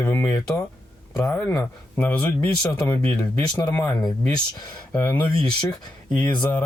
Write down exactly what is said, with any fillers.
вимито, правильно, навезуть більше автомобілів, більш нормальних, більш е, новіших, і за